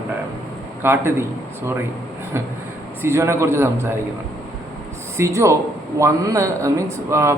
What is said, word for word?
കാട്ടുതീ സോറി സിജോനെ കുറിച്ച് സംസാരിക്കുന്നത്. സിജോ വന്ന് മീൻസ്